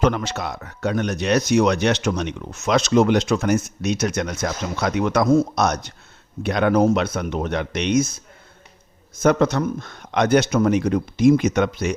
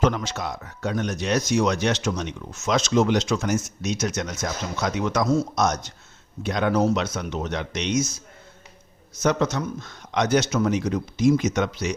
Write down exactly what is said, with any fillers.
तो नमस्कार, colonel Ajay, CEO Ajay astro money group first global astro finance digital channel से आपसे मुखातिब होता हूं। आज ग्यारह नवंबर सन दो हज़ार तेईस। सर्वप्रथम Ajay astro money group team की तरफ से